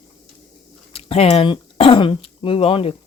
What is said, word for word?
and move on to